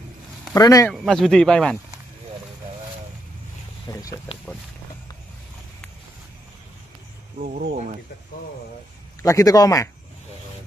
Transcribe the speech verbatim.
Rene Mas Budi Pak Iman. Oke, saya telepon. Loro Mas. Lagi teko omah.